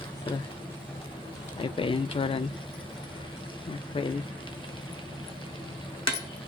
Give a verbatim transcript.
అయిపోయాను చూడండి. అయిపోయింది.